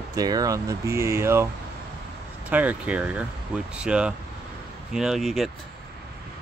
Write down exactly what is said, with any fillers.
there on the B A L tire carrier, which uh, you know, you get